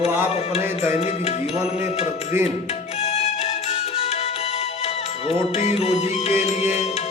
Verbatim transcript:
तो आप अपने दैनिक जीवन में प्रतिदिन रोटी रोजी के लिए